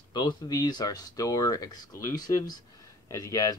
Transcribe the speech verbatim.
Both of these are store exclusives. As you guys